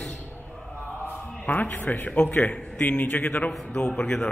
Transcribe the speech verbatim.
पांच fish, okay, तीन नीचे की तरफ, दो ऊपर की तरफ।